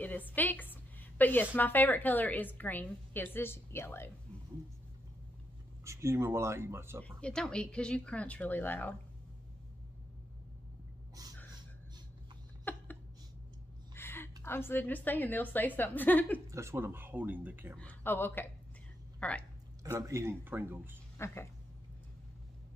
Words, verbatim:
it is fixed. But yes, my favorite color is green. His is yellow. Mm-hmm. Excuse me while I eat my supper. Yeah, don't eat because you crunch really loud. I'm just saying they'll say something. That's when I'm holding the camera. Oh, okay. All right. And I'm eating Pringles. Okay.